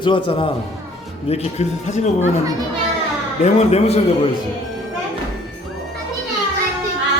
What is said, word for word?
좋았잖아. 이렇게 그 사진을 보면은 레몬 레몬처럼 돼 보이지.